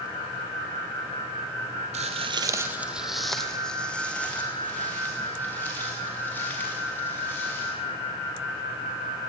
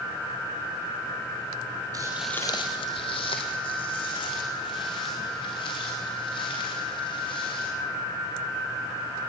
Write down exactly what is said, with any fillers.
(no speech)